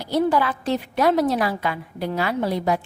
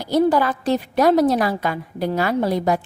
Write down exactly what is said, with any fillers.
interaktif dan menyenangkan dengan melibatkan